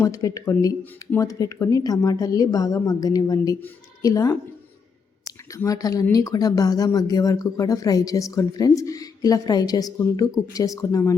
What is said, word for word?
మూత పెట్టుకోండి. మూత పెట్టుకొని టమాటాలని బాగా మగ్గనివ్వండి. ఇలా టమాటాలన్నీ కూడా బాగా మగ్గే వరకు కూడా ఫ్రై చేసుకోండి ఫ్రెండ్స్. ఇలా ఫ్రై చేసుకుంటూ కుక్ చేసుకున్నామంటే